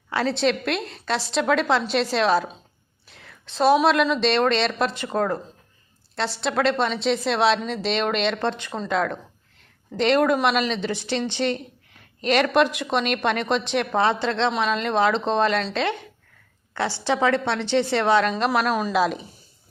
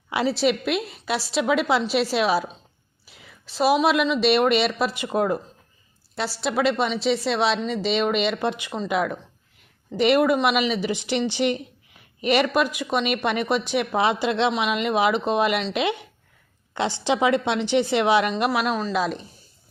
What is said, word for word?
అని చెప్పి కష్టపడి పనిచేసేవారు. సోమరులను దేవుడు ఏర్పరచుకోడు, కష్టపడి పనిచేసే వారిని దేవుడు ఏర్పరచుకుంటాడు. దేవుడు మనల్ని దృష్టించి ఏర్పరచుకొని పనికొచ్చే పాత్రగా మనల్ని వాడుకోవాలంటే కష్టపడి పనిచేసే వారంగా మనం ఉండాలి.